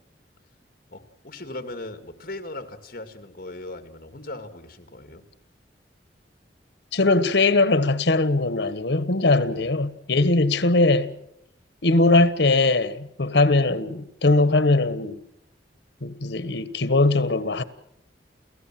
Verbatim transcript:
어, 혹시 그러면은 뭐 트레이너랑 같이 하시는 거예요? 아니면 혼자 하고 계신 거예요? 저는 트레이너랑 같이 하는 건 아니고요. 혼자 하는데요. 예전에 처음에 입문할 때, 그 가면은, 등록하면은, 이 기본적으로 뭐,